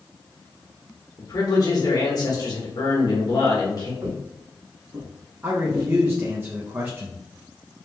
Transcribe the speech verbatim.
Privileges their ancestors had earned in blood and king. I refuse to answer the question.